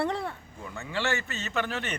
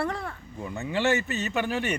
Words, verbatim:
ഗുണങ്ങള് ഇപ്പൊ ഈ പറഞ്ഞ പോലെ